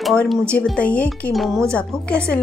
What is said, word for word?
और मुझे बताइए कि मोमोज़ आपको कैसे